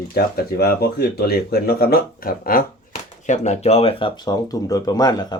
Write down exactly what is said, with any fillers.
จับกับสิว่าบ่คือตัวเลขเพิ่นเนาะครับเนาะครับเอาแคปหน้าจอไว้ครับสองทุ่มโดยประมาณแล้วครับ